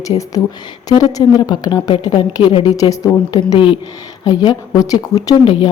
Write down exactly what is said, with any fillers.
చేస్తూ శరత్చంద్ర పక్కన పెట్టడానికి రెడీ చేస్తూ ఉంటుంది. అయ్యా వచ్చి కూర్చోండి అయ్యా